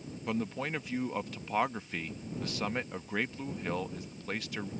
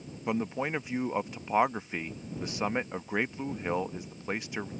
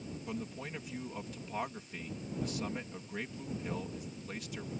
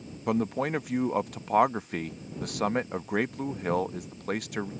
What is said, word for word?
From the point of view of topography, the summit of Great Blue Hill is the place to